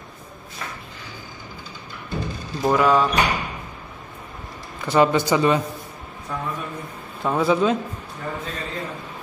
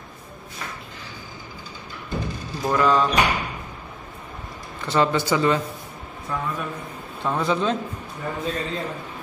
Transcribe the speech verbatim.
बोरा कसा अभ्यास चालू आहे? चांगला चालू आहे. चांगला चालू आहे.